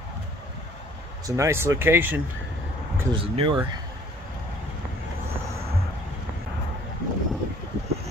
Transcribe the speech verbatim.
It's a nice location because it's newer.